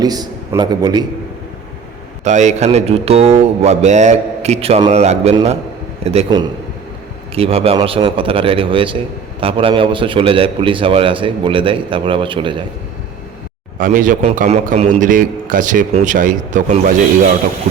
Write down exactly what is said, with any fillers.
Please ওনাকে বলি। তাই এখানে জুতো বা ব্যাগ কিচ্ছু আপনারা রাখবেন না। দেখুন কীভাবে আমার সঙ্গে কথা কাটাকাটি হয়েছে। তারপর আমি অবশ্য চলে যাই, পুলিশ আবার আসে বলে দেয়, তারপর আবার চলে যায়। আমি যখন কামাখ্যা মন্দিরের কাছে পৌঁছাই তখন বাজে এগারোটা কুড়ি।